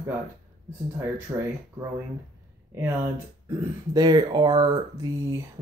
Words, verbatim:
got this entire tray growing, and they are the